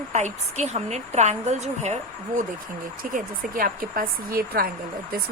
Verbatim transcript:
Types के हमने triangle जो है वो देखेंगे, ठीक है। जैसे कि आपके पास ये ट्रायंगल है, दिस